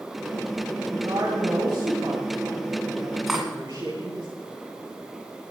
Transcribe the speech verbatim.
Cardinals